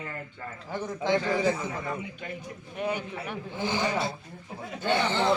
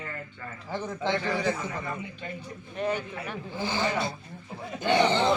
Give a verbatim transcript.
time